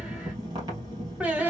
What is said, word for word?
(no speech)